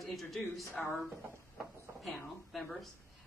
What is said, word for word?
introduce our panel members.